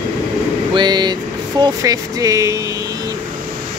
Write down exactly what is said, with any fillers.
with four fifty